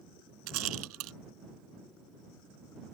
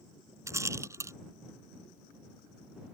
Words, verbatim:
(no speech)